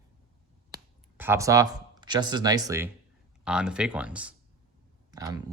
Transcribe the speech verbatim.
Pops off just as nicely on the fake ones. Um,